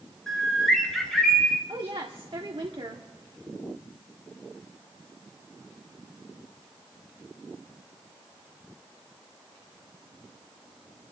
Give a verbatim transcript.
Oh yes, every winter.